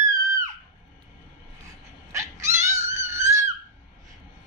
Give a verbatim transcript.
(no speech)